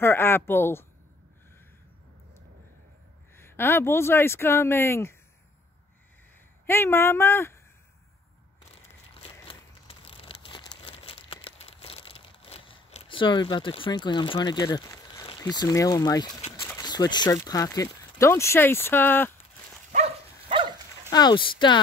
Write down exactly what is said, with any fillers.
per apple. Ah, Bullseye's coming. Hey, Mama. Sorry about the crinkling. I'm trying to get a piece of mail in my sweatshirt pocket. Don't chase her. Oh, stop.